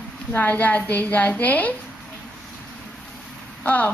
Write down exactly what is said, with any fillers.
Dài dài gì dài gì. Ờ